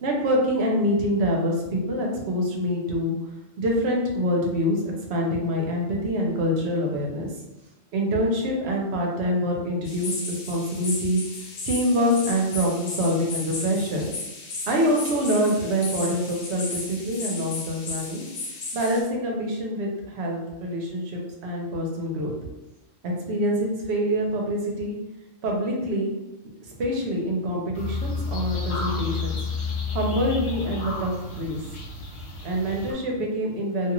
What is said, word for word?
Networking and meeting diverse people exposed me to different worldviews, expanding my empathy and cultural awareness. Internship and part time work introduced responsibility, teamwork, and problem solving under pressure. I also learned the importance of self discipline and long term planning, balancing ambition with health, relationships, and personal growth. Experiencing failure publicity publicly, especially in competitions or presentations, humbled me and the tough race. And mentorship became invaluable